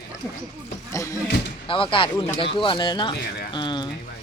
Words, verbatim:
ถ้าอากาศอุ่นก็คือว่านั่นแหละเนาะ